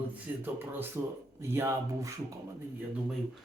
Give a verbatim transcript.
Це то просто я був шокований. Я думаю,